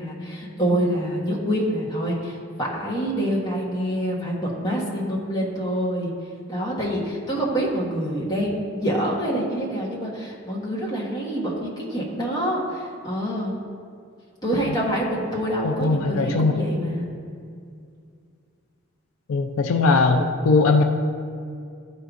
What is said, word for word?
là tôi là nhất quyết là thôi phải đeo tai nghe, phải bật maximum lên thôi. Đó, tại vì tôi không biết mọi người đang giỡn hay là như thế nào, nhưng mà mọi người rất là hay bật những cái nhạc đó. Ờ, tôi thấy đâu phải mình tôi đâu, có Ồ, những người nói khác chung cũng vậy mà. ừ, nói chung là gu âm nhạc